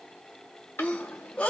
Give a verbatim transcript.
(no speech)